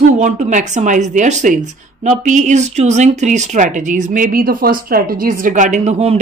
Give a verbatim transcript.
who want to maximize their sales. Now P is choosing three strategies. Maybe the first strategy is regarding the home